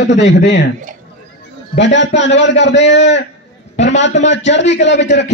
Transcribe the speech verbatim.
देखते हैं। बड़ा धन्यवाद करते हैं। परमात्मा चढ़दी कला विच रखे।